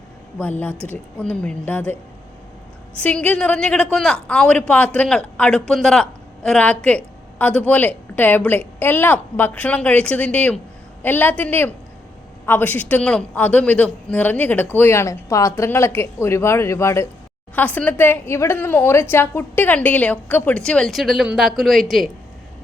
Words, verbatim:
വല്ലാത്തൊരു ഒന്നും മിണ്ടാതെ. സിങ്കിൽ നിറഞ്ഞു കിടക്കുന്ന ആ ഒരു പാത്രങ്ങൾ, അടുപ്പുന്തറ, റാക്ക്, അതുപോലെ ടേബിള് എല്ലാം ഭക്ഷണം കഴിച്ചതിൻ്റെയും എല്ലാത്തിൻ്റെയും അവശിഷ്ടങ്ങളും അതും ഇതും നിറഞ്ഞു കിടക്കുകയാണ്. പാത്രങ്ങളൊക്കെ ഒരുപാട് ഒരുപാട്. ഹസനത്തെ ഇവിടെ നിന്ന് മോറിച്ച കുട്ടി കണ്ടിയില്ലേ, ഒക്കെ പിടിച്ച് വലിച്ചിടലും ഉണ്ടാക്കലുമായിട്ടേ.